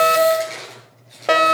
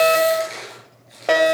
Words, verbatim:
(no speech)